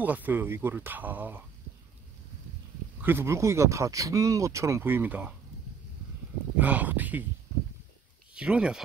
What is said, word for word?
갔어요. 이거를 다. 그래서 물고기가 다 죽은 것처럼 보입니다. 야, 어떻게 이러냐.